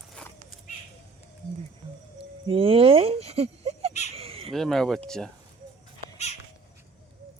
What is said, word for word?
এই এ মা বাচ্চা